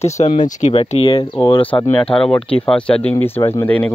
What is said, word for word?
बत्तीस सौ M H की बैटरी है और साथ में अठारह वोल्ट की फास्ट चार्जिंग भी इस डिवाइस में देखने को